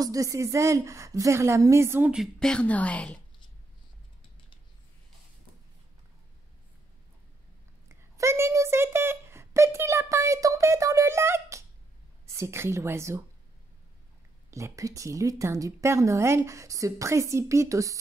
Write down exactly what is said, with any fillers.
de ses ailes vers la maison du Père Noël. Venez nous aider, petit lapin est tombé dans le lac, s'écrie l'oiseau. Les petits lutins du Père Noël se précipitent au